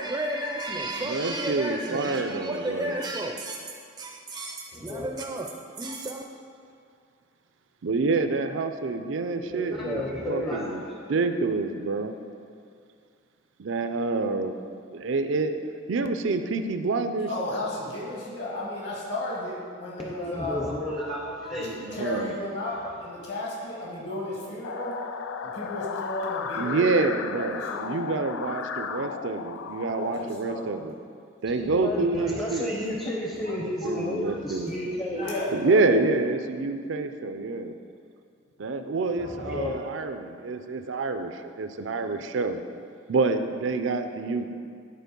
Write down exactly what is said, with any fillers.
Mercury, fire. What they ask for? Not enough. But yeah, that house again shit is fucking ridiculous, bro. That uh, it, it you ever seen Peaky Blinders? Oh, House of Guinness. Yeah, I mean, I started it when they were uh, carrying him out in the casket. I mean, doing his funeral. And people was throwing a beer. Yeah, bro. You gotta watch the rest of it. You gotta watch the rest of it. They go through this. That's a U K thing. It's a U K. Yeah, yeah, it's a U K show. Yeah. That well, it's uh, Ireland. It's it's Irish. It's an Irish show, but they got the U.